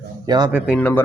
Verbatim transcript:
यहाँ पे pin number